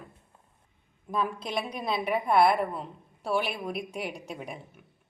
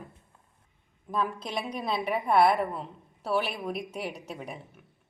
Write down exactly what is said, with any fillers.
நாம் கிழங்கு நன்றாக ஆறவும் தோலை உரித்து எடுத்து விடலாம்.